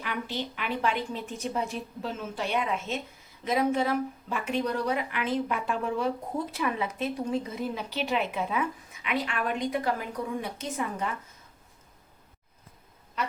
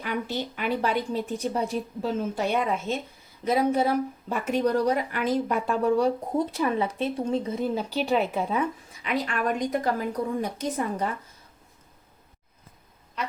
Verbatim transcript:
आमटी आणि बारीक मेथीची भाजी बनवून तयार आहे। गरम गरम भाकरीबरोबर आणि भाताबरोबर खूप छान लागते। तुम्ही घरी नक्की ट्राय करा आणि आवडली तर कमेंट करून नक्की सांगा।